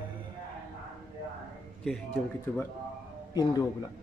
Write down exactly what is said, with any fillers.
Oke, jom kita buat indoor pula.